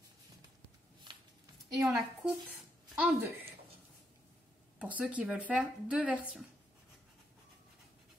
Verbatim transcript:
Et on la coupe en deux. Pour ceux qui veulent faire deux versions.